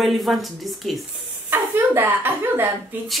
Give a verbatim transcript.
relevant to this case. I feel that I feel that bitch